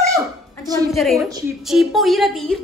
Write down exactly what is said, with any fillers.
ചീപ്പോ ഈ